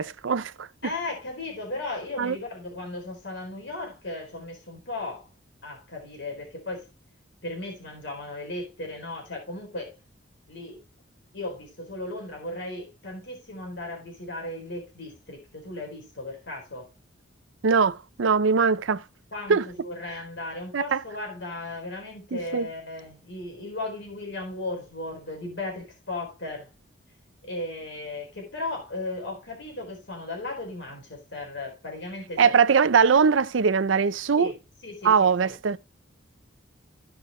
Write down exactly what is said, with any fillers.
Esco. Eh, capito, però io mi Al- ricordo quando sono stata a New York ci ho messo un po' a capire, perché poi s- per me si mangiavano le lettere, no? Cioè comunque lì io ho visto solo Londra, vorrei tantissimo andare a visitare il Lake District, tu l'hai visto per caso? No, no, mi manca. Quanto ci vorrei andare? Un Eh, posto, guarda, sì, sì. veramente i, i luoghi di William Wordsworth, di Beatrix Potter, eh, che però eh, ho capito che sono dal lato di Manchester, praticamente Eh, se... praticamente da Londra si deve andare in su Sì, sì, sì, a sì, sì. ovest.